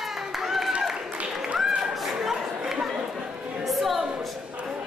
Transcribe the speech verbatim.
Somos